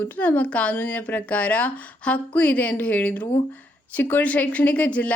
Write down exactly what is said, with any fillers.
ನಮ್ಮ ಕಾನೂನಿನ ಪ್ರಕಾರ ಹಕ್ಕು ಇದೆ ಎಂದು ಹೇಳಿದರು. ಚಿಕ್ಕೋಡಿ ಶೈಕ್ಷಣಿಕ ಜಿಲ್ಲಾ